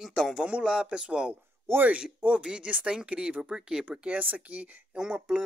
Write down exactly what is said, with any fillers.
Então, vamos lá, pessoal. Hoje o vídeo está incrível. Por quê? Porque essa aqui é uma planta